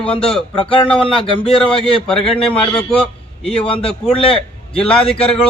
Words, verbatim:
ಒಂದು ಪ್ರಕರಣವನ್ನ ಗಂಭೀರವಾಗಿ ಪರಿಗಣನೆ ಮಾಡಬೇಕು. ಈ ಒಂದು ಕೂಡಲೇ ಜಿಲ್ಲಾಧಿಕಾರಿಗಳು